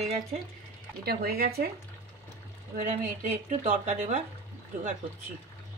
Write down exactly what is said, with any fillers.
হয়ে গেছে, এটা হয়ে গেছে। এবার আমি এতে একটু তড়কা দেবার জোগাড় করছি।